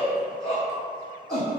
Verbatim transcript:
(no speech)